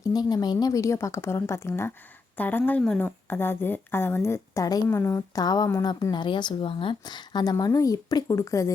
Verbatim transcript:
இன்றைக்கி நம்ம என்ன வீடியோ பார்க்க போகிறோம்னு பார்த்திங்கன்னா, தடங்கல் மனு, அதாவது அதை வந்து தடை மனு, தாவா மனு அப்படின்னு நிறையா சொல்லுவாங்க. அந்த மனு எப்படி கொடுக்குறது,